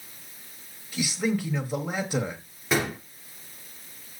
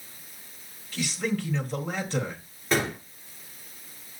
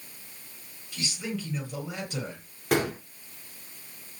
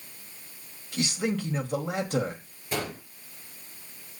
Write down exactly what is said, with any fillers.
He's thinking of the letter.